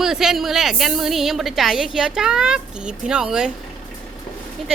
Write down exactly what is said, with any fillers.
มือเส้นมือแรกยันมือนี่ยังบริจ่ายยายเขียวจ้ากีบพี่น้องเลย